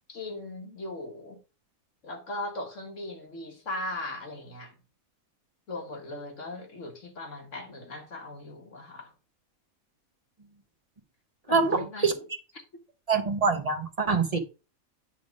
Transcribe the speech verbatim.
กินอยู่แล้วก็ตั๋วเครื่องบินวีซ่าอะไรเงี้ยรวมหมดเลยก็อยู่ที่ประมาณแปดหมื่นน่าจะเอาอยู่อะค่ะเราไม่ใช่แต่บ่อยยังฝรั่งเศส